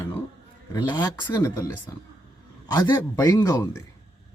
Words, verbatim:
నేను రిలాక్స్గా నిద్రలేస్తాను. అదే భయంగా ఉంది.